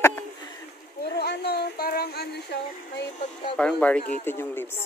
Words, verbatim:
Puro ano, parang ano siya, may pagka... Parang variegated yung leaves.